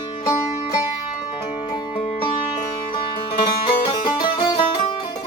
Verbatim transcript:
(no speech)